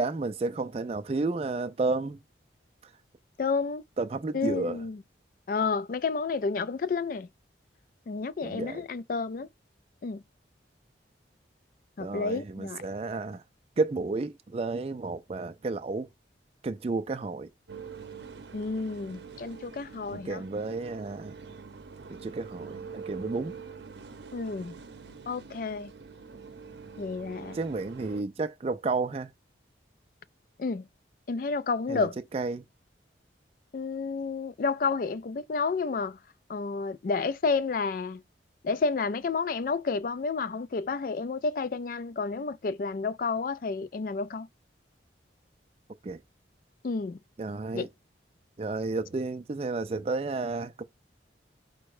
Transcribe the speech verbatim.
Chắn mình sẽ không thể nào thiếu, a, tôm. Tôm, Tôm hấp nước dừa. ừm. Ờ, mấy cái món này tụi nhỏ cũng thích lắm nè. Thằng nhóc nhà em nó thích Dạ. ăn tôm lắm. Ừm. Hợp Rồi lý, thì mình rồi. sẽ, a, kết buổi với một, à, cái lẩu canh chua cá hồi. Ừm, canh chua cá Ăn hồi hả? kèm với, a, canh chua cá hồi, ăn kèm với bún. Ừm, ô kê. Vậy là Tráng miệng thì chắc rau câu ha? Ừm, em thấy rau câu cũng Hay là được. trái cây? Ừm, rau câu thì em cũng biết nấu nhưng mà, ờ, để xem là để xem là mấy cái món này em nấu kịp hông, nếu mà hổng kịp á thì em mua trái cây cho nhanh, còn nếu mà kịp làm rau câu á thì em làm rau câu. Ô kê. Ừm, Rồi, vậy rồi đầu tiên tiếp theo là sẽ tới, a, c